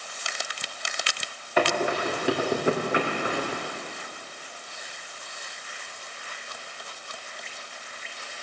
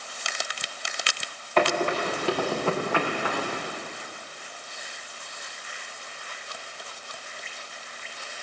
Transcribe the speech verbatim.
(no speech)